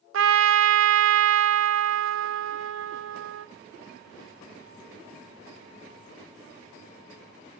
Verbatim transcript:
(no speech)